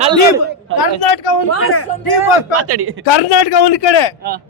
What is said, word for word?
ಕರ್ನಾಟಕ ಒಂದ್ ಕಡೆ ಕರ್ನಾಟಕ ಒಂದ್ ಕಡೆ